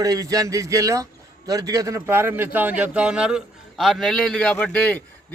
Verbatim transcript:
ఈ విషయాన్ని తీసుకెళ్ళాం, త్వరితగతిన ప్రారంభిస్తామని చెప్తా ఉన్నారు. ఆరు నెలలైంది కాబట్టి